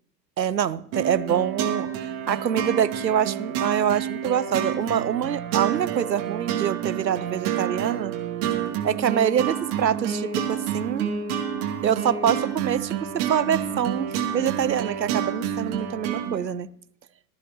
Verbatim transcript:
É, não, é bom. A comida daqui eu acho, ah, eu acho muito gostosa. Uma, uma, a única coisa ruim de eu ter virado vegetariana é que a maioria desses pratos típicos assim, eu só posso comer tipo se for a versão vegetariana, que acaba não sendo muito a mesma coisa, né?